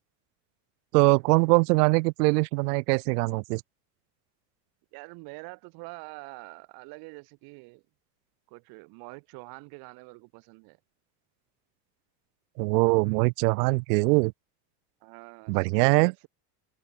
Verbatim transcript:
तो कौन कौन से गाने की प्लेलिस्ट बनाई, कैसे गानों की? यार मेरा तो थोड़ा अलग है, जैसे कि कुछ मोहित चौहान के गाने मेरे को पसंद है। वो मोहित चौहान के। हाँ, बढ़िया है। सिकंदर